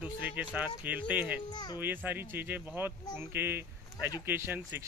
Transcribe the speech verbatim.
दूसरे के साथ खेलते हैं, तो ये सारी चीज़ें बहुत उनके एजुकेशन शिक्षा